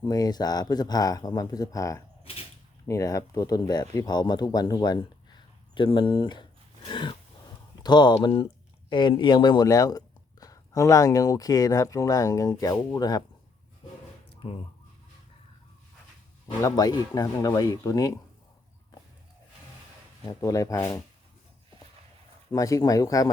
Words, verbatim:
เมษาพฤษภาประมาณพฤษภานี่แหละครับตัวต้นแบบที่เผามาทุกวันทุกวันจนมันท่อมันเอ็นเอียงไปหมดแล้วข้างล่างยังโอเคนะครับช่วงล่างยังแจ๋วนะครับรับไหวอีกนะต้องรับไหวอีกตัวนี้ตัวลายพรางมาชิกใหม่ลูกค้า